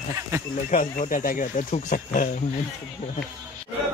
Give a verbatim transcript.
बहुत अटैक रहता है, थूक सकता है।